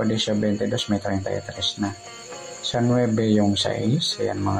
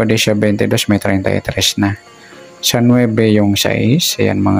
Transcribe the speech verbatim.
Odisha twenty-two may thirty-three na. Sa nine yung six. Ayan mga